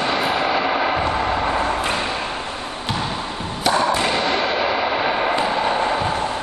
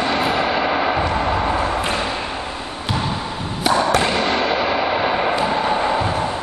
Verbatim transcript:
(no speech)